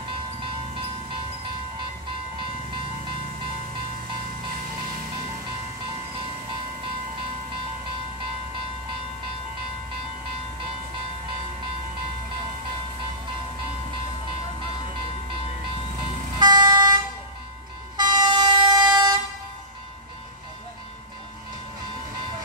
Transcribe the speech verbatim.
(no speech)